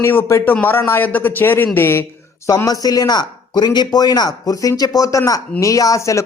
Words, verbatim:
నీవు పెట్టు మొర నా యొద్దకు చేరింది. సొమ్మసిల్లిన, కృంగిపోయిన, కృషించిపోతున్న నీ ఆశలు